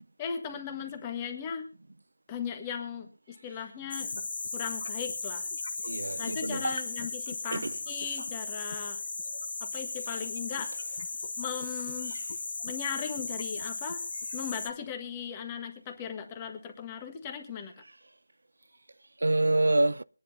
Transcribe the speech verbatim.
Eh, teman-teman sebayanya banyak yang istilahnya kurang baik lah. Iya, nah itu cara ngantisipasi, cara apa istilah paling enggak mem, menyaring dari apa, membatasi dari anak-anak kita biar nggak terlalu terpengaruh, itu caranya gimana Kak? Uh,